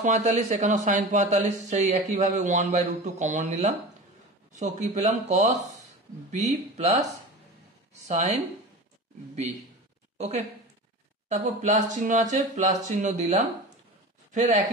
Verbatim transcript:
পঁয়তাল্লিশ, এখানে সাইন পঁয়তাল্লিশ, সেই একইভাবে one by root two common নিলাম। সো কি পেলাম, কস বি প্লাস সাইন বি। ওকে, তারপর প্লাস চিহ্ন আছে, প্লাস চিহ্ন দিলাম। ফের একই